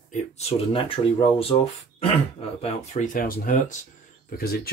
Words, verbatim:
it sort of naturally rolls off at about three thousand hertz, because it